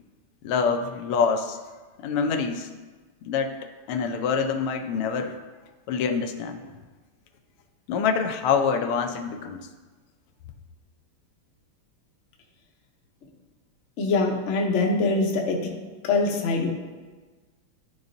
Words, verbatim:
love, loss, and memories that an algorithm might never fully understand, no matter how advanced it becomes. Yeah, and then there is the ethical side.